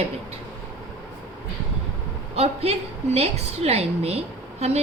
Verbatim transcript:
और फिर next line में हमें